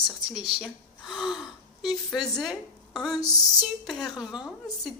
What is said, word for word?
sorti les chiens. Oh, il faisait un super vent, c'était